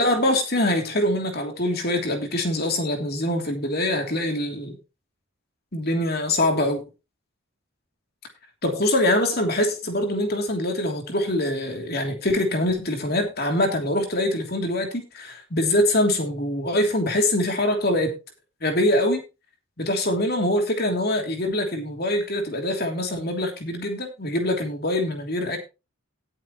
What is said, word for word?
أربعة وستين هيتحرقوا منك على طول. شوية الابلكيشنز اصلا اللي هتنزلهم في البداية هتلاقي ال- الدنيا صعبة أوي. طب خصوصا يعني أنا مثلا بحس برضو ان انت مثلا دلوقتي لو هتروح ل... يعني فكره كمان التليفونات عامه، لو رحت لاي تليفون دلوقتي بالذات سامسونج وايفون، بحس ان في حركه بقت غبيه قوي بتحصل منهم. هو الفكره ان هو يجيب لك الموبايل كده، تبقى دافع مثلا مبلغ كبير جدا ويجيب لك الموبايل من غير